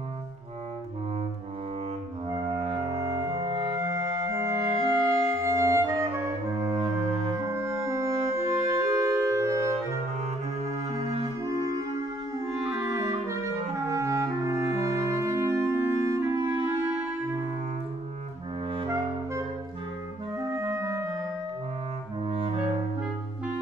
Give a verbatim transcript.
(no speech)